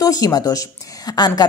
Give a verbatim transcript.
το όχηματος. Αν